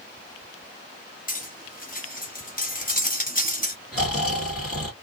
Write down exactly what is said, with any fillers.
(no speech)